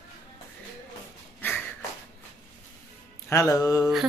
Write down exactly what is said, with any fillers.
Halo.